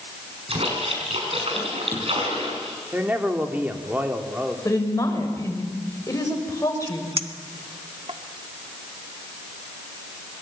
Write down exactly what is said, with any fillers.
There never will be a royal road. But in my opinion, it is a paltry